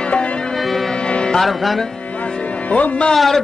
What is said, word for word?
आरफ खान ओ मार